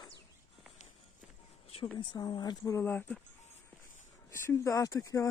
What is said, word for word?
Çok insan vardı buralarda. Şimdi artık yavaş